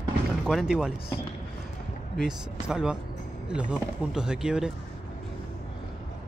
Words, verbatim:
Están cuarenta iguales. Luis salva los dos puntos de quiebre.